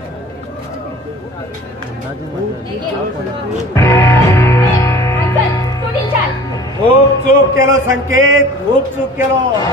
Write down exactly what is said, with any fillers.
खूप चूक केलो संकेत, खूप चूक केलो.